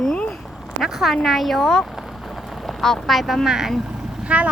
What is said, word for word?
นครนายกออกไปประมาณห้าร้อย